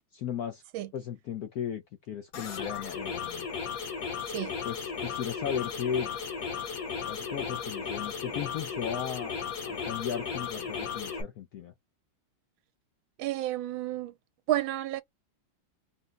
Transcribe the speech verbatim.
sino más, Sí, pues entiendo que, que, que eres colombiana. eh, sí. pues quisiera saber qué, así como costumbre, ¿qué te impulsó a, a cambiar tu lugar de residencia a Argentina? Em, bueno,